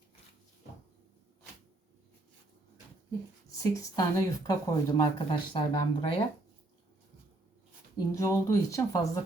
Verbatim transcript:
sekiz tane yufka koydum arkadaşlar ben buraya. İnce olduğu için fazla